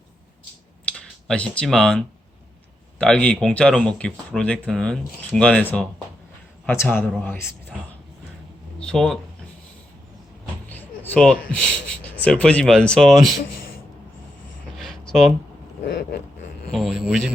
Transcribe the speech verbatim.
아쉽지만 딸기 공짜로 먹기 프로젝트는 중간에서 하차하도록 하겠습니다. 손, 손, 슬프지만 손, 손, 어, 울지